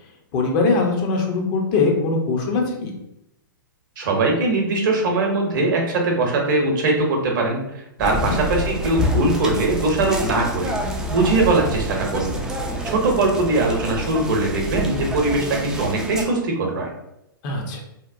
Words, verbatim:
পরিবারে আলোচনা শুরু করতে কোনো কৌশল আছে কি? সবাইকে নির্দিষ্ট সময়ের মধ্যে একসাথে বসাতে উৎসাহিত করতে পারেন। তার পাশাপাশি কেউ ভুল করলে দোষারোপ না করে বুঝিয়ে বলার চেষ্টাটা করুন। ছোট গল্প দিয়ে আলোচনা শুরু করলে দেখবেন যে পরিবেশটা কিন্তু অনেকটাই স্বস্তিকর হয়। আচ্ছা।